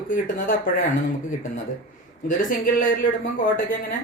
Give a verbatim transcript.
കിട്ടുന്നത് അപ്പോഴാണ് നമുക്ക് കിട്ടുന്നത്. ഇതൊരു സിംഗിൾ ലെയറിൽ ഇടുമ്പോൾ കോട്ടയ്ക്ക് അങ്ങനെ